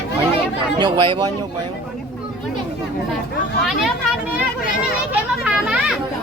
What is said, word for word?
ยกไว้บ่ยกไว้อันนี้พันเนี่ยคุณไม่ให้เข็มมาผ่ามา